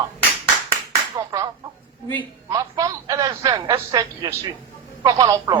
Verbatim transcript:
Tu comprends? Oui. Ma femme, elle est zen, elle sait qui je suis. Tu comprends l'emploi?